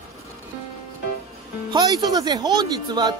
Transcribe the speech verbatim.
はい、そうですね。本日は